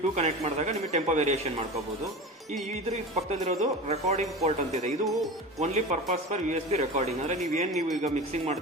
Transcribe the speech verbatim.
Two connect ಮಾಡಿದಾಗ ನಿಮಗೆ tempo variation ಮಾಡ್ಕೋಬೋದು. ಈ ಇದ್ರ ಪಕ್ಕದಲ್ಲಿರೋದು ರೆಕಾರ್ಡಿಂಗ್ ಪೋರ್ಟ್ ಅಂತಿದೆ. ಇದು only purpose for U S B recording. ಅಂದರೆ ನೀವೇನು ನೀವು ಈಗ ಮಿಕ್ಸಿಂಗ್ ಮಾಡಿ